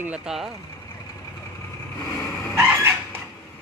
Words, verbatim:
Lata.